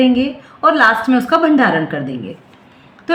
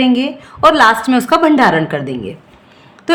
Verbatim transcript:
देंगे और लास्ट में उसका भंडारण कर देंगे। तो